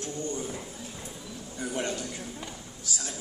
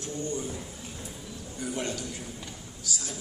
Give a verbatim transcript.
Euh, voilà, donc ça